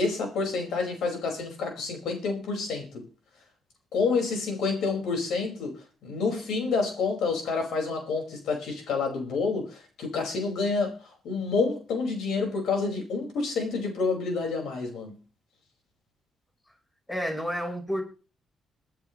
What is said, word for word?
essa porcentagem faz o cassino ficar com cinquenta e um por cento. Com esse cinquenta e um por cento, no fim das contas, os caras fazem uma conta estatística lá do bolo, que o cassino ganha um montão de dinheiro por causa de um por cento de probabilidade a mais, mano. É, não é um por